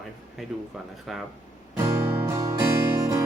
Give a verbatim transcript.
ให้ดูก่อนนะครับ